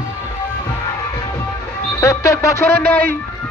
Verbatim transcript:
প্রত্যেক বছরের ন্যায়